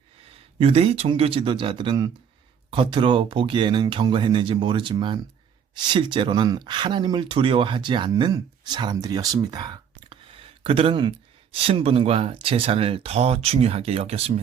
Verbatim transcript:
유대의 종교 지도자들은 겉으로 보기에는 경건했는지 모르지만 실제로는 하나님을 두려워하지 않는 사람들이었습니다. 그들은 신분과 재산을 더 중요하게 여겼습니다.